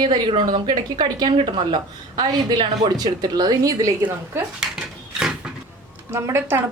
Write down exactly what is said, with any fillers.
തരികളുണ്ട്, നമുക്ക് ഇടയ്ക്ക് കടിക്കാൻ കിട്ടണമല്ലോ, ആ രീതിയിലാണ് പൊടിച്ചെടുത്തിട്ടുള്ളത്. ഇനി ഇതിലേക്ക് നമുക്ക് നമ്മുടെ തണുപ്പ്